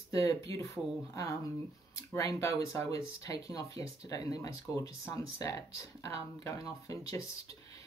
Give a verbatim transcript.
The beautiful um, rainbow as I was taking off yesterday, and the most gorgeous sunset um, going off, and just